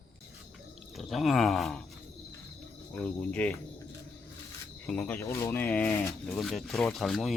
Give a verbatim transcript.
조상아, 어이구 이제 현관까지 올라오네. 너가 이제 들어와 잘 모이.